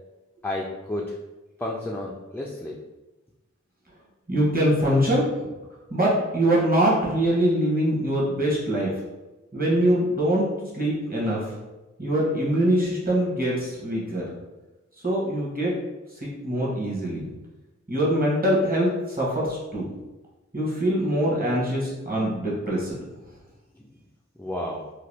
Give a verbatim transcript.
I could function on less sleep. You can function, but you are not really living your best life. When you don't sleep enough, your immune system gets weaker, so you get sick more easily. Your mental health suffers too. You feel more anxious and depressed. Wow.